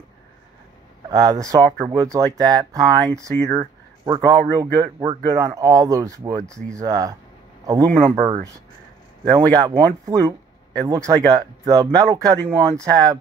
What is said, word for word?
Uh, the softer woods like that, pine, cedar, work all real good. Work good on all those woods. These uh, aluminum burrs. They only got one flute. It looks like a the metal cutting ones have